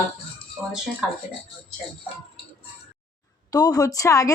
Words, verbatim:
তোমাদের সঙ্গে কালকে দেখা হচ্ছে একদম। তো হচ্ছে আগে